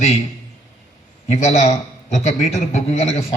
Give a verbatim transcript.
అది ఇవాళ ఒక మీటర్ బొగ్గు కనుక